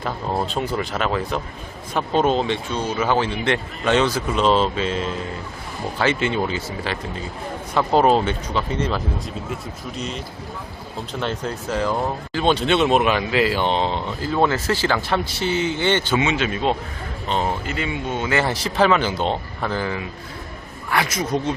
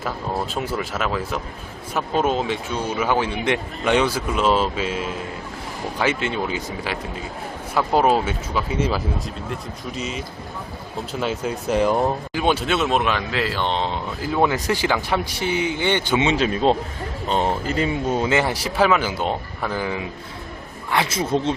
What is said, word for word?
어, 청소를 잘하고 해서 삿포로 맥주를 하고 있는데 라이온스 클럽에 뭐 가입되는지 모르겠습니다. 하여튼 여기 삿포로 맥주가 굉장히 맛있는 집인데 지금 줄이 엄청나게 서 있어요. 일본 저녁을 먹으러 가는데 어, 일본의 스시랑 참치의 전문점이고 어, 일 인분에 한 십팔만 원 정도 하는 아주 고급